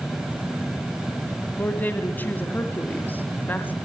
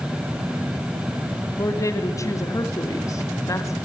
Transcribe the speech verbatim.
Lord David would choose a Hercules. That's